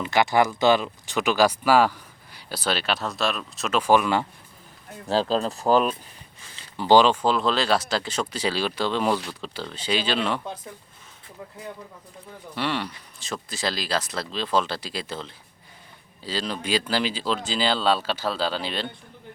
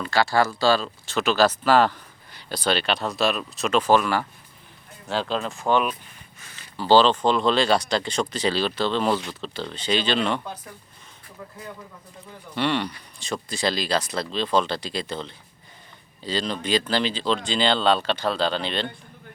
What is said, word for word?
কাঁঠাল তো আর ছোট গাছ না, সরি কাঁঠাল তো আর ছোট ফল না, যার কারণে ফল বড় ফল হলে গাছটাকে শক্তিশালী করতে হবে, মজবুত করতে হবে। সেই জন্য হুম শক্তিশালী গাছ লাগবে ফলটা টিকাইতে হলে। এই জন্য ভিয়েতনামি অরিজিনাল লাল কাঁঠাল যারা নেবেন